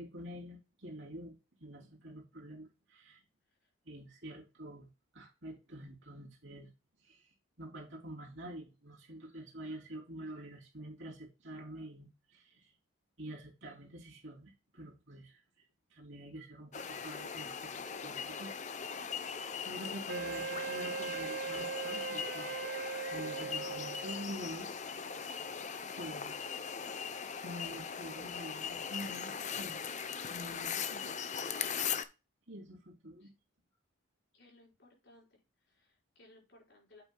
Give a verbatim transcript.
con ella, quien la ayuda, quien la saca de los problemas en ciertos aspectos. Entonces no cuenta con más nadie. No siento que eso haya sido como la obligación entre aceptarme y, y aceptar mis decisiones, pero pues también hay que ser un poco fuerte. Yo creo que para eso y eso fue todo. ¿Qué es lo importante? ¿Qué es lo importante? La